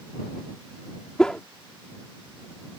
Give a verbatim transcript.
(no speech)